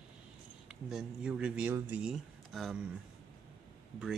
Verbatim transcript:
And then you reveal the um, braid.